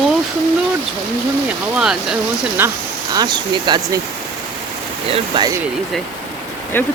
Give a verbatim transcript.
ও সুন্দর ঝমঝমি আওয়াজ। আমি বলছি না আর শুয়ে কাজ নেই, এবার বাইরে বেরিয়ে যায়।